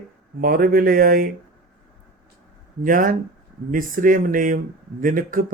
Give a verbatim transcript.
മറുവിലയായി ഞാൻ മിസ്രയീമിനെയും നിനക്ക്